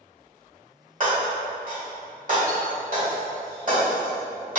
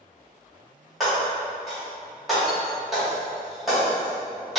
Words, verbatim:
(no speech)